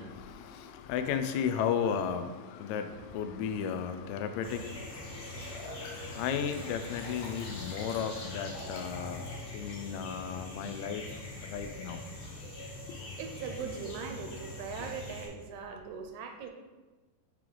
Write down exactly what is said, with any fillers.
I can see how uh, that would be uh, therapeutic. I definitely need more of that uh, in uh, my life right now. It's a good reminder to prioritize uh, those activities.